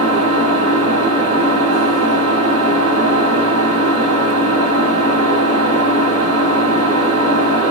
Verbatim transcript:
(no speech)